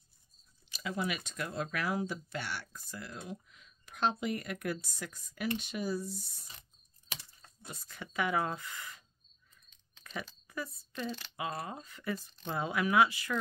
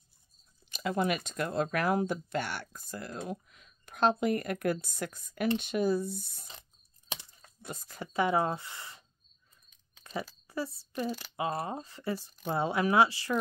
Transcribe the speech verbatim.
I want it to go around the back, so probably a good six inches. Just cut that off. Cut this bit off as well. I'm not sure